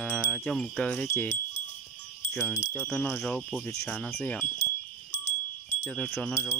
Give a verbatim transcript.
ờ cho một cơ thế chị trường cho tôi nó rấu bộ việc sản nó sẽ giảm cho tôi cho nó rấu